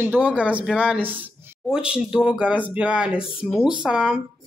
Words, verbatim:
Долго разбирались, очень долго разбирались с мусором.